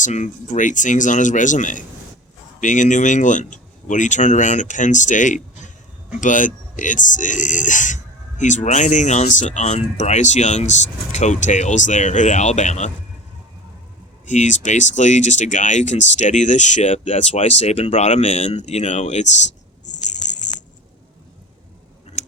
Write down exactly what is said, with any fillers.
some great things on his resume. Being in New England, what he turned around at Penn State. But it's it, he's riding on on Bryce Young's coattails there at Alabama. He's basically just a guy who can steady the ship. That's why Saban brought him in. You know, it's